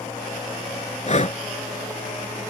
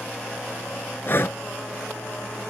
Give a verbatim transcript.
(no speech)